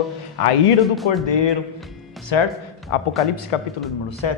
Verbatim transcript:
a ira do cordeiro, certo? Apocalipse capítulo número sete.